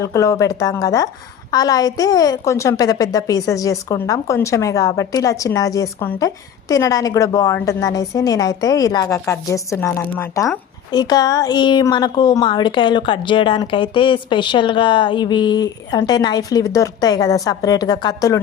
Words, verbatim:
బల్క్లో పెడతాం కదా, అలా అయితే కొంచెం పెద్ద పెద్ద పీసెస్ చేసుకుంటాం. కొంచెమే కాబట్టి ఇలా చిన్నగా చేసుకుంటే తినడానికి కూడా బాగుంటుంది అనేసి నేనైతే ఇలాగ కట్ చేస్తున్నాను అనమాట. ఇక ఈ మనకు మామిడికాయలు కట్ చేయడానికైతే స్పెషల్గా ఇవి అంటే నైఫ్లు ఇవి దొరుకుతాయి కదా, సపరేట్గా కత్తులు